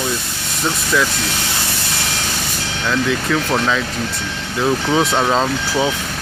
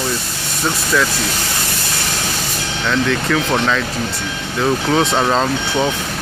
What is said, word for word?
It's six thirty and they came for night duty. They will close around twelve